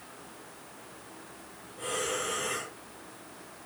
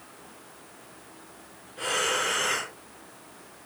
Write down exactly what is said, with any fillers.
(no speech)